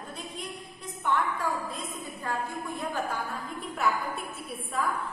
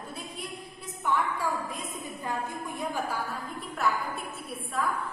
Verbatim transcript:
तो देखिए इस पाठ का उद्देश्य विद्यार्थियों को यह बताना है कि प्राकृतिक चिकित्सा